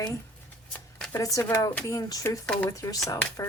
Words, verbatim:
but it's about being truthful with yourself first.